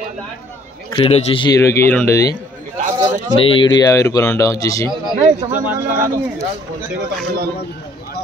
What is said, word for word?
Creed వచ్చేసి ఇరవై కేజీలు ఉంటుంది. డే ఏడు యాభై రూపాయలు అంటాం వచ్చేసి.